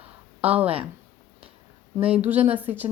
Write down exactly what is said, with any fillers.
Але в неї дуже насичений